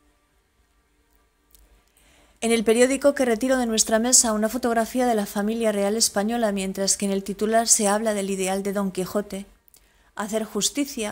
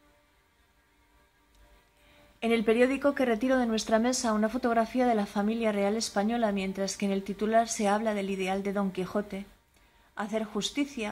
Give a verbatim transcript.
En el periódico que retiro de nuestra mesa una fotografía de la familia real española, mientras que en el titular se habla del ideal de Don Quijote: hacer justicia,